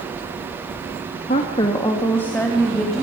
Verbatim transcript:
After all those sudden